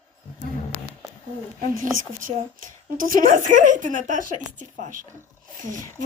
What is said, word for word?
Англійську вчила. Ну тут у нас Грейти, Наташа і Стефашка.